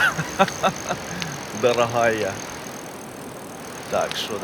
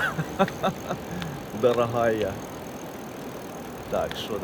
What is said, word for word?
Дорогая. Так, що